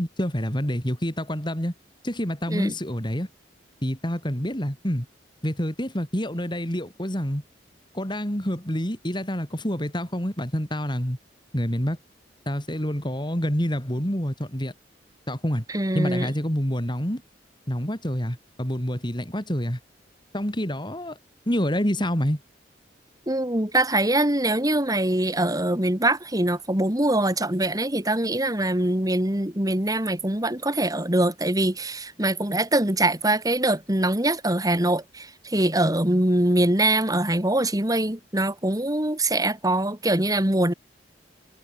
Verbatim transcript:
chưa phải là vấn đề. Nhiều khi tao quan tâm nhá, trước khi mà tao mới ừ. sự ở đấy á, thì tao cần biết là ừ, về thời tiết và khí hậu nơi đây liệu có rằng có đang hợp lý, ý là tao là có phù hợp với tao không ấy. Bản thân tao là người miền Bắc, tao sẽ luôn có gần như là bốn mùa trọn vẹn. Tao không hẳn, ừ. nhưng mà đại khái sẽ có một mùa nóng nóng quá trời à, và một mùa thì lạnh quá trời à. Trong khi đó như ở đây thì sao mày? Ừ, ta thấy nếu như mày ở miền Bắc thì nó có bốn mùa trọn vẹn ấy, thì ta nghĩ rằng là miền miền Nam mày cũng vẫn có thể ở được, tại vì mày cũng đã từng trải qua cái đợt nóng nhất ở Hà Nội. Thì ở miền Nam, ở thành phố Hồ Chí Minh nó cũng sẽ có kiểu như là mùa